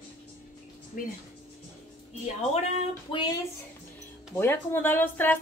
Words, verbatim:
Miren. Y ahora pues voy a acomodar los trastes.